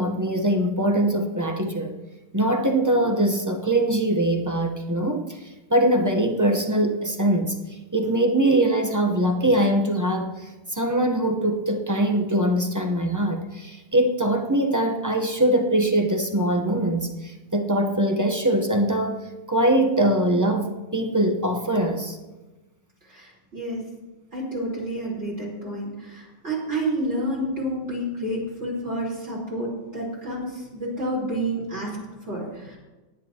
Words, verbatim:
taught me is the importance of gratitude, not in the this uh, clingy way, but you know, but in a very personal sense. It made me realize how lucky I am to have someone who took the time to understand my heart. It taught me that I should appreciate the small moments, the thoughtful gestures, and the quiet uh, love people offer us. Yes, I totally agree that point. And I learned to be grateful for support that comes without being asked for.